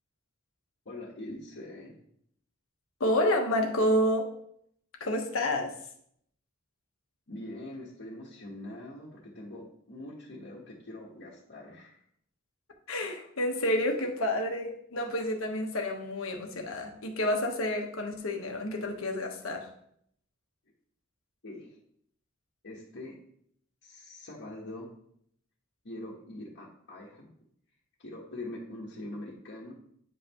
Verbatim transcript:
Hola Ilse, Hola Marco, ¿cómo estás? bien, estoy emocionado porque tengo mucho dinero que quiero gastar. En serio, qué padre. No, pues yo también estaría muy emocionada. ¿Y qué vas a hacer con ese dinero? ¿En qué te lo quieres gastar? Eh, Este sábado quiero ir a IHOP, quiero pedirme un desayuno americano